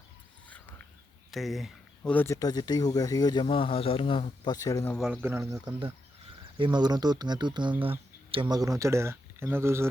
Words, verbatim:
ਤੇ ਉਹਦਾ ਚਿੱਟਾ ਚਿੱਟਾ ਹੀ ਹੋ ਗਿਆ ਸੀਗਾ ਜਮਾ। ਆਹ ਸਾਰੀਆਂ ਪਾਸੇ ਵਾਲੀਆਂ ਵਲਗਣ ਵਾਲੀਆਂ ਕੰਧਾਂ ਇਹ ਮਗਰੋਂ ਧੋਤੀਆਂ ਧੂਤੀਆਂ ਤੇ ਮਗਰੋਂ ਝੜਿਆ ਇਹਨਾਂ ਤੋਂ